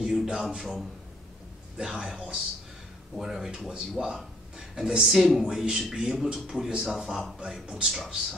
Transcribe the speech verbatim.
you down from the high horse, wherever it was you are. And the same way, you should be able to pull yourself up by your bootstraps.